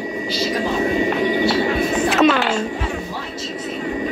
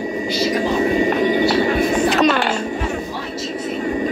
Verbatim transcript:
Shikamaru. Come on.